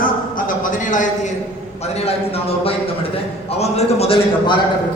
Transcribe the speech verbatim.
அந்த பதினேழாயிரத்தி பதினேழாயிரத்தி நானூறு ரூபாய் இன்கம் எடுத்தேன். அவங்களுக்கு முதல்ல இந்த பாராட்ட